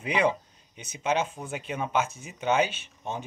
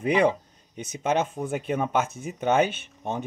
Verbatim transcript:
Ver, ó, esse parafuso aqui na parte de trás, onde